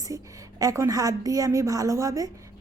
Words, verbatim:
এখন হাত দিয়ে আমি ভালোভাবে